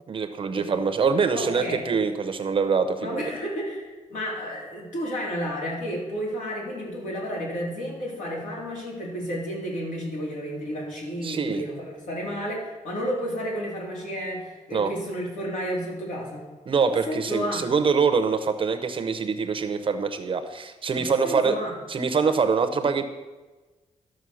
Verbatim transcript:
Biotecnologia e farmacia. Ormai non so neanche più in cosa sono laureato, Vabbè, figurati. ma eh, tu hai una laurea che puoi fare, quindi tu puoi lavorare per aziende e fare farmaci per queste aziende che invece ti vogliono vendere i vaccini, ti vogliono Sì, far stare male, ma non lo puoi fare con le farmacie eh, che no. sono il fornaio di sotto casa. No, Che perché senso se- ha? secondo loro non ho fatto neanche sei mesi di tirocinio in farmacia. Se mi Che fanno senso fare, ha? se mi fanno fare un altro paio,